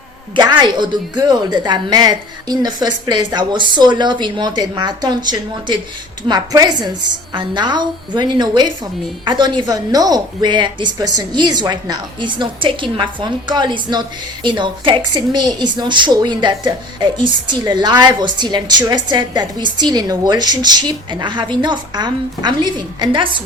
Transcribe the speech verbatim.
guy or the girl that I met in the first place that was so loving, wanted my attention, wanted my presence, are now running away from me. I don't even know where this person is right now. He's not taking my phone call. He's not, you know, texting me. He's not showing that uh, he's still alive or still interested, that we're still in a relationship. And I have enough. I'm I'm leaving. And that's